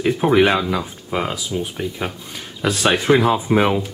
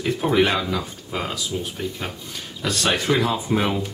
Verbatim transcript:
It's probably loud enough for a small speaker. As I say, three and a half mil